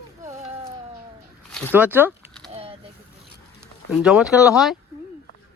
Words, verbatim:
বুঝতে পারছো? জমজ খেলা হয়